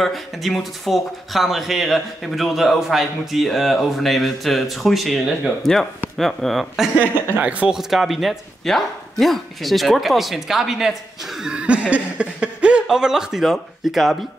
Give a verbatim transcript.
En die moet het volk gaan regeren. Ik bedoel, de overheid moet die uh, overnemen. Het, uh, het is een goede serie, let's go. Ja, ja, ja. Ja, ik volg het kabinet. Ja? Ja, ik vind, sinds uh, kort pas. Ik vind het kabinet. Oh, waar lacht hij dan? Je kabi?